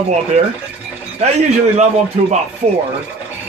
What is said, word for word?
Level up here. That usually level up to about four.